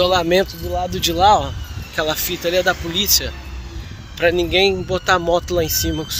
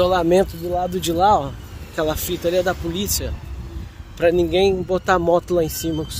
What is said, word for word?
Isolamento do lado de lá, ó. Aquela fita ali é da polícia. Pra ninguém botar moto lá em cima.